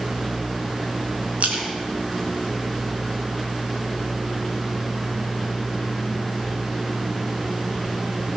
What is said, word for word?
(no speech)